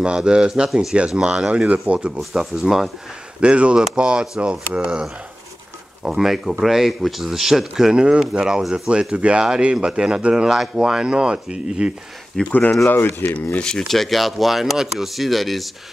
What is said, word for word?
Uh, there's nothing here is mine, only the portable stuff is mine. There's all the parts of uh, of make or break, which is the shit canoe that I was afraid to go out in, but then I didn't like Why Not. He, he, you couldn't load him. If you check out Why Not, you'll see that he's